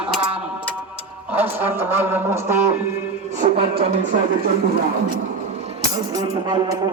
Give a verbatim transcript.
Asal Kemal Mufti Syekh Jamil Syahid Jamil Asal Kemal